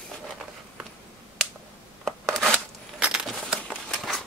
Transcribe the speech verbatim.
(no speech)